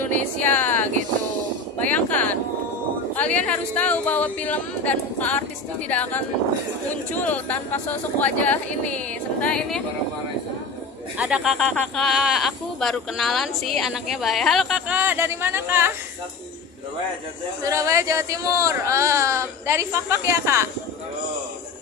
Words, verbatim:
Indonesia gitu. Bayangkan, kalian harus tahu bahwa film dan muka artis itu tidak akan muncul tanpa sosok wajah ini. Sebentar ini ada kakak-kakak aku baru kenalan sih, anaknya baik. Halo kakak, dari mana kak? Surabaya, Jawa Timur. Surabaya, Jawa Timur. Uh, dari Fak-Fak ya kak?